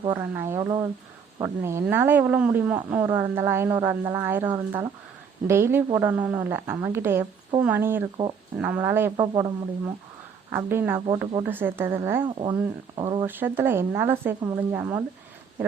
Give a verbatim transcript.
போகிறேன். நான் எவ்வளோ உடனே என்னால் எவ்வளோ முடியுமோ, நூறுரூவா இருந்தாலும் ஐநூறுரூவா இருந்தாலும் ஆயிரம் இருந்தாலும் டெய்லி போடணும்னு இல்லை. நம்மக்கிட்ட எப்போ மணி இருக்கோ, நம்மளால் எப்போ போட முடியுமோ அப்படின்னு நான் போட்டு போட்டு சேர்த்ததில் ஒன் ஒரு வருஷத்தில் என்னால் சேர்க்க முடிஞ்ச அமௌண்ட்